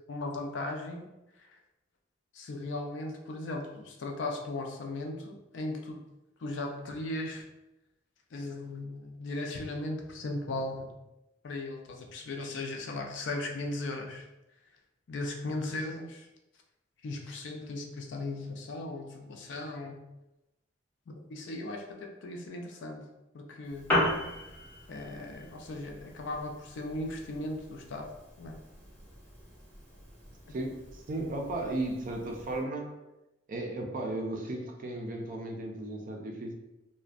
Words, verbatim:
uma vantagem se realmente, por exemplo, se tratasse de um orçamento em que tu, tu já terias uh, direcionamento percentual para ele, estás a perceber? Ou seja, sei lá, recebes quinhentos euros. Desses quinhentos euros, X por cento tens que gastar em inflação, inflação. Isso aí eu acho que até poderia ser interessante, porque, é, ou seja, acabava por ser um investimento do Estado, não é? Sim, sim, opa, e de certa forma, é, opa, eu sinto que eventualmente a inteligência artificial